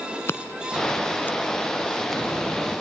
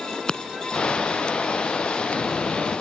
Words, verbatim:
(no speech)